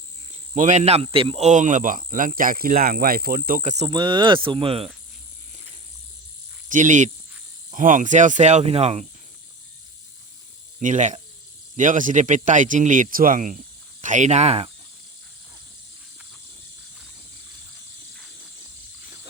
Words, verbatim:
โมเมนต์น้ำเต็มโอ่งแล้วบ่หลังจากที่ล้างไว้ฝนตกกระซุมือซุมือจิลีดห้องแซวแซวพี่น้องนี่แหละเดี๋ยวก็สิได้ไปไต่จิงลีดช่วงไถนา